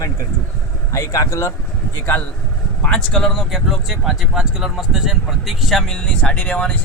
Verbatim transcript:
Comment કરજો. આ એક આ કલર, એક આ પાંચ કલરનો કેટલોગ છે, પાંચે પાંચ કલર મસ્ત છે. પ્રતીક્ષા મિલની સાડી રહેવાની છે.